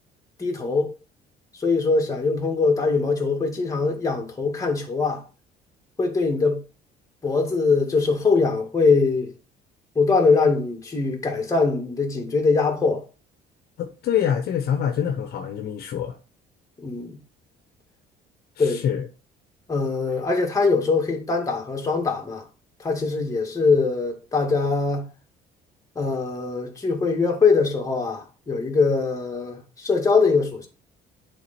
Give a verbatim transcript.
低头，所以说小鹰通过打羽毛球会经常仰头看球啊，会对你的脖子就是后仰会不断的让你去改善你的颈椎的压迫。哦，对呀，这个想法真的很好，你这么一说，嗯，对。是，呃，而且它有时候可以单打和双打嘛，它其实也是大家呃聚会约会的时候啊，有一个社交的一个属性。